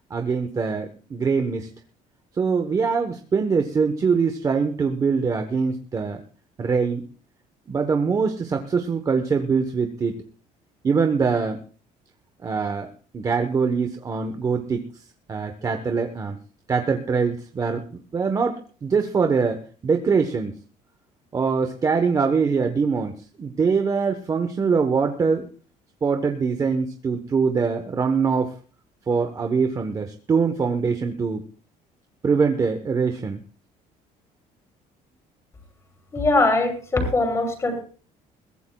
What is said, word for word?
against the grey mist. So we have spent the centuries trying to build against the rain, but the most successful culture builds with it. Even the uh, gargoyles on Gothics uh, cathedral, uh, cathedrals were, were not just for the decorations or scaring away the demons. They were functional water spotted designs to throw the runoff for away from the stone foundation to prevent erosion. Yeah, it's a form of structure